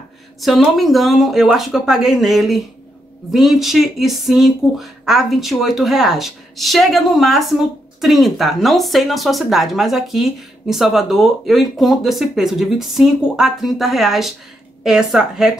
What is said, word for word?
Se eu não me engano, eu acho que eu paguei nele vinte e cinco a vinte e oito reais. Chega no máximo trinta, não sei na sua cidade, mas aqui em Salvador eu encontro desse preço de vinte e cinco a trinta reais essa recompensa.